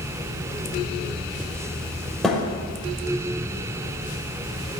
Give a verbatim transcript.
(no speech)